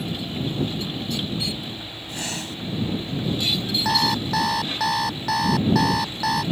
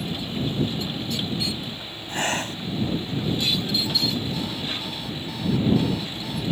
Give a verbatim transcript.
(no speech)